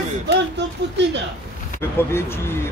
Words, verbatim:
Wypowiedzi